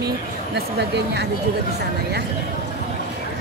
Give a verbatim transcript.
dan sebagainya ada juga di sana ya.